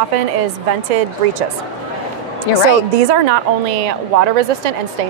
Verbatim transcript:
often is vented breeches. You're right. So these are not only water resistant and stain